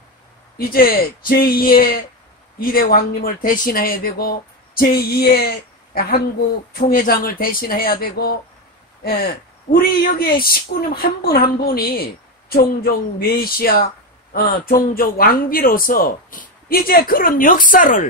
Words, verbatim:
이제 제이의 일회 왕님을 대신해야 되고 제이의 한국 총회장을 대신해야 되고, 예, 우리 여기에 식구님 한 분 한 분이 종종 메시아, 어, 종종 왕비로서 이제 그런 역사를